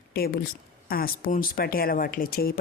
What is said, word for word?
table spoons పట్టే అలవాట్లేదు, చేయి